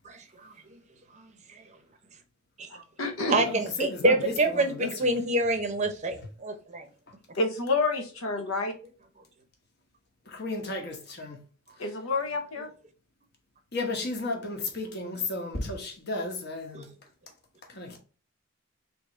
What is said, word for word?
I can see, there's a difference between hearing and listening, listening. It's Lori's turn, right? Korean Tiger's turn. Is Lori up there? Yeah, but she's not been speaking, so until she does, I kind of